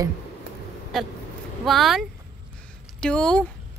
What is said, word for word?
One, two,